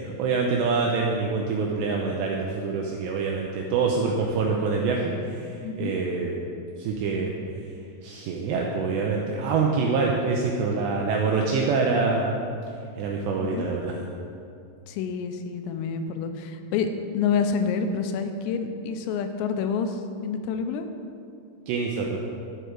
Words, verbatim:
Obviamente no va a tener ningún tipo de problema monetario en el futuro, así que obviamente todos súper conformes con el viaje. Eh, así que genial, pues, obviamente. Aunque igual, es esto, la, la morochita era, era mi favorita, la verdad. Sí, sí, también por dos. Oye, no me vas a creer, pero ¿sabes quién hizo de actor de voz en esta película? ¿Quién hizo?